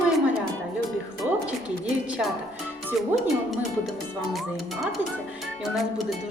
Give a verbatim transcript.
Ой, малята, любі хлопчики і дівчата! Сьогодні ми будемо з вами займатися, і у нас буде дуже